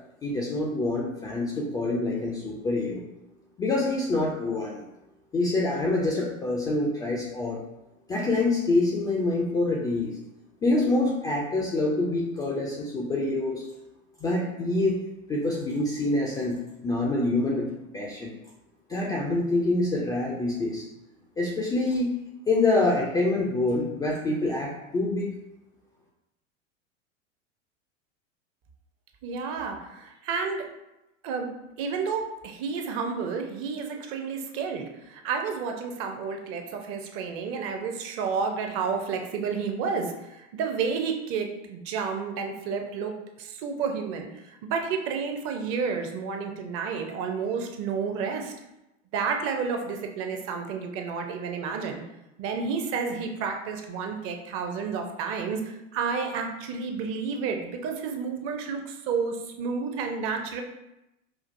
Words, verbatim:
He does not want fans to call him like a superhero because he's not one. He said, I am just a person who tries hard. That line stays in my mind for days because most actors love to be called as superheroes, but he prefers being seen as a normal human with passion. That humble thinking is rare these days, especially in the entertainment world where people act too big. Yeah, and uh, even though he is humble, he is extremely skilled. I was watching some old clips of his training and I was shocked at how flexible he was. The way he kicked, jumped, and flipped looked superhuman. But he trained for years, morning to night, almost no rest. That level of discipline is something you cannot even imagine. When he says he practiced one kick thousands of times, I actually believe it because his movements look so smooth and natural.